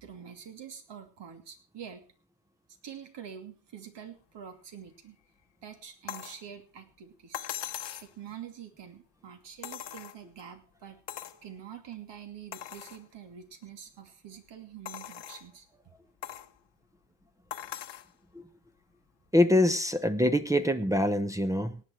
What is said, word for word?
through messages or calls, yet still crave physical proximity, touch, and shared activities. Technology can partially fill the gap but cannot entirely replace the richness of physical human connections. It is a dedicated balance, you know.